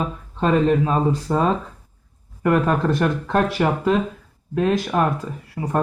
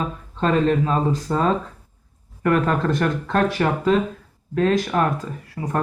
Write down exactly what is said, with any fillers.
karelerini alırsak. Evet arkadaşlar kaç yaptı? beş artı. Şunu